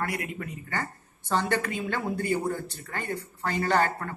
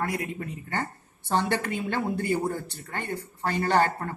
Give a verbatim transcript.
நானே ரெடி பண்ணியிருக்கிறேன். ஸோ அந்த க்ரீமில் முந்திரியை ஊற வச்சிருக்கிறேன். இது ஃபைனலாக ஆட் பண்ண